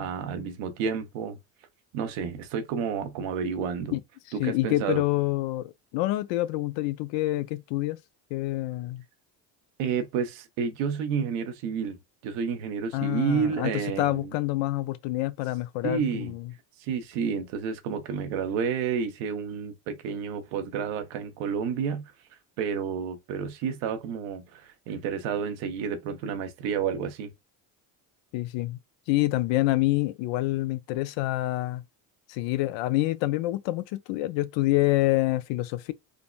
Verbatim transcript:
a- al mismo tiempo. No sé, estoy como, como averiguando. Y, ¿Tú qué sí, has ¿y qué? pensado? Pero, no, no, te iba a preguntar, ¿y tú qué, qué estudias? ¿Qué? Eh, pues eh, yo soy ingeniero civil. Yo soy ingeniero Ah, civil. ah, entonces estabas eh, buscando más oportunidades para mejorar sí, tu... sí, sí. Entonces como que me gradué, hice un pequeño posgrado acá en Colombia, pero, pero sí estaba como interesado en seguir de pronto una maestría o algo así. Sí, sí. Sí, también a mí igual me interesa seguir, a mí también me gusta mucho estudiar. Yo estudié filosofía